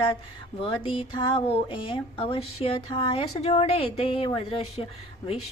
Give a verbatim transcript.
વદી થાવો એમ અવશ્ય થાય, યશ જોડે દેવ દ્રશ્ય વિશ્વ